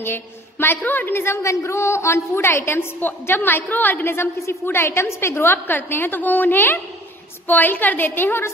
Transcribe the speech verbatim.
micro organism when grow on food items, जब micro organism किसी food items पे grow up करते हैं तो वो उन्हें स्पॉइल कर देते हैं और